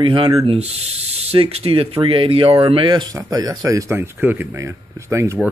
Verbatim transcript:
three hundred sixty to three eighty R M S. I think I say this thing's cooking, man. This thing's working.